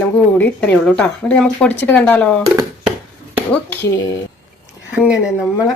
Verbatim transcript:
നമുക്ക് കൂടി ഇത്രയേ ഉള്ളൂ കേട്ടോ. എന്നിട്ട് നമുക്ക് പൊടിച്ചിട്ട് കണ്ടാലോ? ഓക്കെ, അങ്ങനെ നമ്മളെ